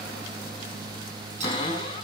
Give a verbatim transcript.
(no speech)